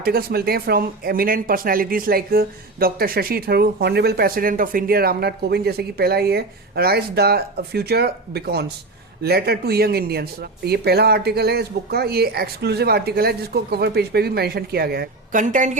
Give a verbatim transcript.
Articles मिलते हैं from eminent personalities like doctor Shashi Tharoor, honourable president of India Ramnath Kovind, जैसे कि पहला ये है rise the future beckons letter to young Indians. ये पहला आर्टिकल है इस बुक का, ये एक्सक्लूसिव आर्टिकल है जिसको कवर पेज पे भी मेंशन किया गया है। कंटेंट